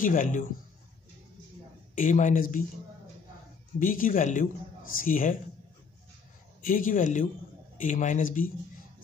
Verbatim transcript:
की वैल्यू ए minus B, B की value C है, ए की वैल्यू ए माइनस बी,